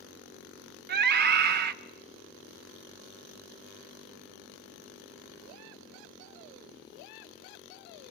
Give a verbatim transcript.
(no speech)